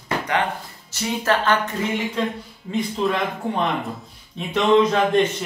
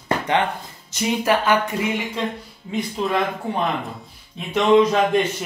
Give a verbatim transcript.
tá? Tinta acrílica misturado com água. Então eu já deixei